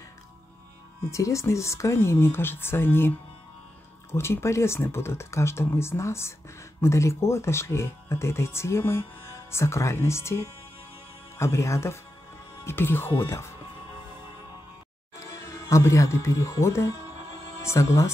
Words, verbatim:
Интересные изыскания, мне кажется, они очень полезны будут каждому из нас. Мы далеко отошли от этой темы сакральности, обрядов и переходов. Обряды перехода согласно